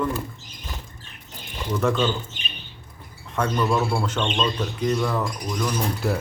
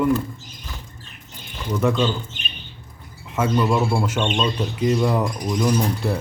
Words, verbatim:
وذكر حجم برضه ما شاء الله وتركيبة ولون ممتاز.